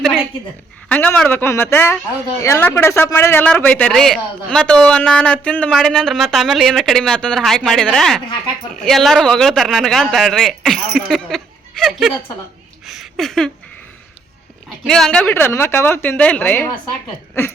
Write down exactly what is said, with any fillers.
ಹಂಗ ಮಾಡ್ಬೇಕು ಮತ್ತೆ ಎಲ್ಲಾ ಕೂಡ ಸಪ್ ಮಾಡಿದ್ರೆ ಎಲ್ಲಾರು ಬೈತಾರ್ರಿ. ಮತ್ತ ನಾನು ತಿಂದ್ ಮಾಡಿನ ಅಂದ್ರ ಮತ್ತ ಆಮೇಲೆ ಏನಾರ ಕಡಿಮೆ ಆತಂದ್ರ ಹಾಕಿ ಮಾಡಿದ್ರ ಎಲ್ಲಾರು ಹೊಗಳ್ತಾರ ನನಗ ಅಂತಾಳ್ರಿ. ನೀವ್ ಹಂಗ ಬಿಟ್ರಲ್ಮ ಕಬಾಬ್ ತಿಂದ ಇಲ್ರಿ?